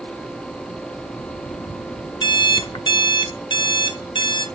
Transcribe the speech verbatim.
(no speech)